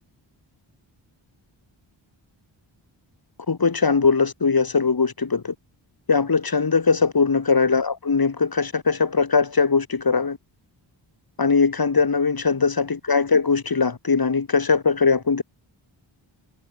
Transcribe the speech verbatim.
खूपच छान बोललास तू या सर्व गोष्टीबद्दल, की आपला छंद कसा पूर्ण करायला आपण नेमकं कशा-कशा प्रकारच्या गोष्टी कराव्यात आणि एखाद्या नवीन छंदासाठी काय-काय गोष्टी लागतील आणि कशाप्रकारे आपण